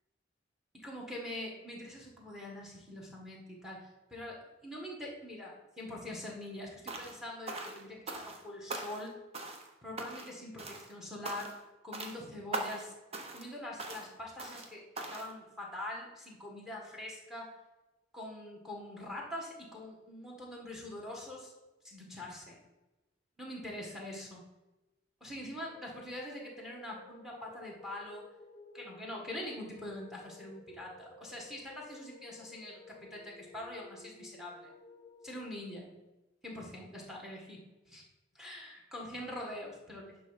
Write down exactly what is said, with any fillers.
Y como que me, me interesa eso como de andar sigilosamente y tal. Pero, y no me interesa, mira, cien por ciento ser niña, es que estoy pensando en que tendría que estar bajo el sol, probablemente sin protección solar, comiendo cebollas, comiendo las, las pastas esas que estaban fatal, sin comida fresca, con, con ratas y con un montón de hombres sudorosos sin ducharse. No me interesa eso. O sea, y encima las posibilidades de que tener una, una pata de palo, que no, que no, que no hay ningún tipo de ventaja ser un pirata. O sea, sí, está gracioso si piensas en el Capitán Jack Sparrow y aún así es miserable. Ser un ninja, cien por ciento, ya está, elegí. Con cien rodeos, pero elegí.